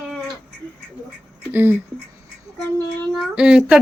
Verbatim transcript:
ఇక్కడ